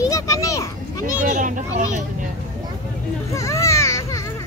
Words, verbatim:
Tiga kan ya? Kan ini.